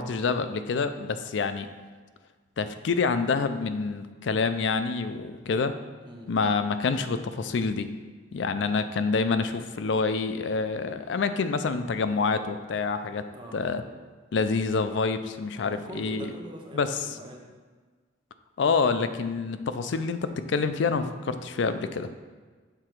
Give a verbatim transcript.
رحتش دهب قبل كده، بس يعني تفكيري عن دهب من كلام يعني وكده ما ما كانش بالتفاصيل دي. يعني انا كان دايما اشوف اللي هو ايه آه، اماكن مثلا تجمعات وبتاع حاجات اه آه، لذيذة فايبس مش عارف فندق ده ايه كله مثلا يبقى خمس بس. ساعات اه لكن التفاصيل اللي انت بتتكلم فيها انا ما فكرتش فيها قبل كده.